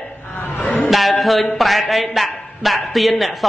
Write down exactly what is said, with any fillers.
đại khơi prẹt ấy đã đã tiên nè